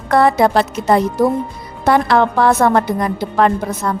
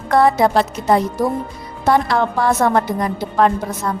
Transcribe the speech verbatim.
maka dapat kita hitung tan alfa sama dengan depan per samping